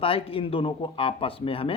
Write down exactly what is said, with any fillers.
ताकि इन दोनों को आपस में हमें